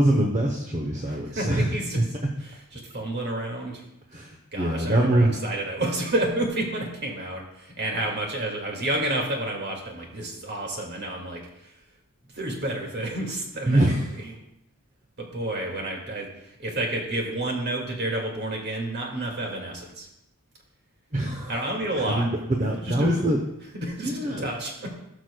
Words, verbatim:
wasn't the best choice, I would say. He's just, just fumbling around. Gosh, yeah, I remember how excited I was for that movie when it came out, and how much I was young enough that when I watched it, I'm like, this is awesome, and now I'm like, there's better things than that movie. But boy, when I, I if I could give one note to Daredevil Born Again, not enough Evanescence. I don't, I don't need a lot. But that, that was the just a touch.